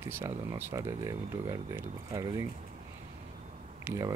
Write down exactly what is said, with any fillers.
No sale de un lugar del jardín. Ya va